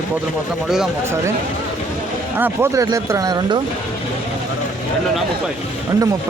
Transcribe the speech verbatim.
పోతులు మొత్తం అడుగుదాం ఒకసారి అన్న. పోతులు ఎట్లా చెప్తారన్నా రెండు? రెండు ముప్పై.